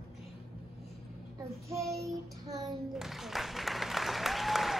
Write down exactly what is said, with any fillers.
Okay, time to play.